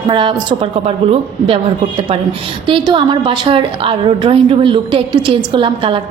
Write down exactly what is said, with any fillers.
আপনারা সোফার কভারগুলো ব্যবহার করতে পারেন। তো এই তো আমার বাসার আর ড্রয়িং রুমের লুকটা একটু চেঞ্জ করলাম, কালার